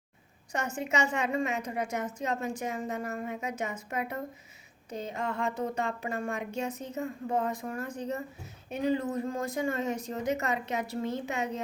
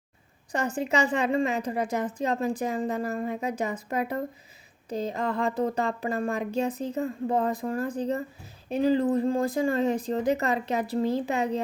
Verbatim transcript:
ਸਤਿ ਸ਼੍ਰੀ ਅਕਾਲ ਸਾਰਿਆਂ ਨੂੰ। ਮੈਂ ਤੁਹਾਡਾ ਜਸਪ੍ਰੀਤ। ਆਪਣੇ ਚੈਨਲ ਦਾ ਨਾਮ ਹੈਗਾ ਜਸਪੈਟ। ਅਤੇ ਆਹ ਤੋਤਾ ਆਪਣਾ ਮਰ ਗਿਆ ਸੀਗਾ, ਬਹੁਤ ਸੋਹਣਾ ਸੀਗਾ। ਇਹਨੂੰ ਲੂਜ਼ ਮੋਸ਼ਨ ਹੋਏ ਹੋਏ ਸੀ, ਉਹਦੇ ਕਰਕੇ ਅੱਜ ਮੀਂਹ ਪੈ ਗਿਆ